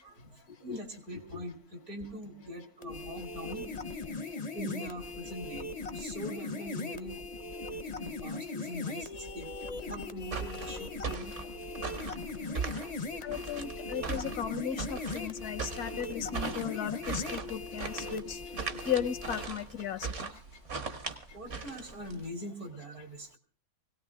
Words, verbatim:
That's a great point. I tend to get uh, bogged down in the present day, so that I dwell in the past and miss escape. What motivates the shift for you? I think it was a combination of things. I started listening to a lot of history podcasts, which really sparked my curiosity. Podcasts are amazing for that, I discovered.